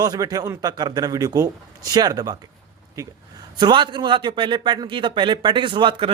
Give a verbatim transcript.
दोस्त बैठे उन तक कर देना वीडियो को शेयर दबा के, ठीक है। शुरुआत करूंगा साथियों पहले पैटर्न की, तो पहले पैटर्न की शुरुआत करने